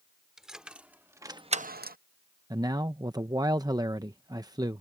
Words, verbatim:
And now, with a wild hilarity, I flew.